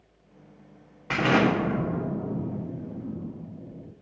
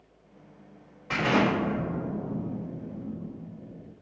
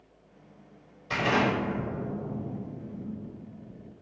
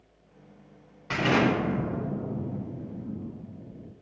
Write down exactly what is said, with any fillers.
(no speech)